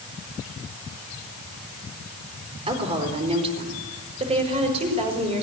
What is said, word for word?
Alcoholism known to them, but they have had a two thousand year